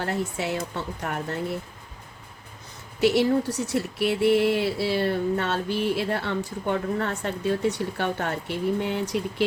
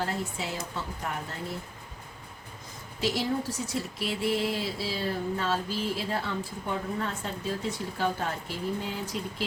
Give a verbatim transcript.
ਵਾਲਾ ਹਿੱਸਾ ਹੈ ਆਪਾਂ ਉਤਾਰ ਦਾਂਗੇ। ਤੇ ਇਹਨੂੰ ਤੁਸੀਂ ਛਿਲਕੇ ਦੇ ਨਾਲ ਵੀ ਇਹਦਾ ਆਮਚੂਰ ਪਾਊਡਰ ਬਣਾ ਸਕਦੇ ਹੋ, ਤੇ ਛਿਲਕਾ ਉਤਾਰ ਕੇ ਵੀ ਮੈਂ ਛਿਲਕੇ